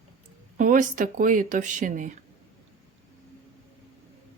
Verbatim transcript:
ось такої товщини.